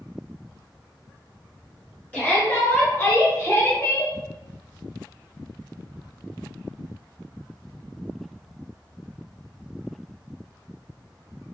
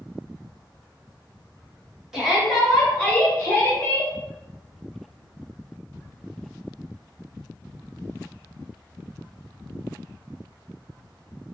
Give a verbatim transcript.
Ten dollars? Are you kidding me?